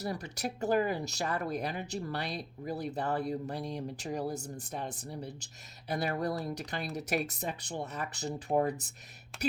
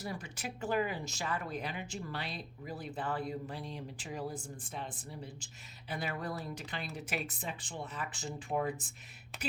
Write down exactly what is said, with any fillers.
in particular in shadowy energy might really value money and materialism and status and image, and they're willing to kind of take sexual action towards people